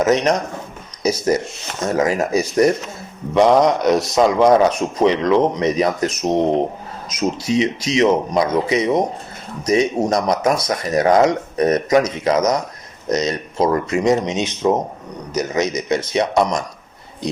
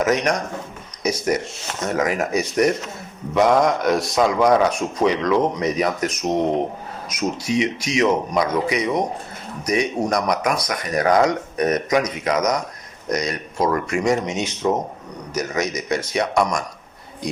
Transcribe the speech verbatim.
La reina Esther, ¿eh? la reina Esther va a salvar a su pueblo mediante su, su tío, tío Mardoqueo de una matanza general eh, planificada eh, por el primer ministro del rey de Persia, Amán.